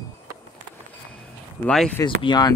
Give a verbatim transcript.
Life is beyond